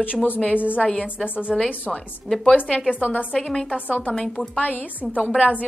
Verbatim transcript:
últimos meses aí antes dessas eleições. Depois tem a questão da segmentação também por país. Então, o Brasil